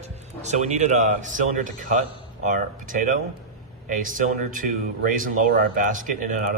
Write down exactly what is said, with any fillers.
So we needed a cylinder to cut our potato, a cylinder to raise and lower our basket in and out of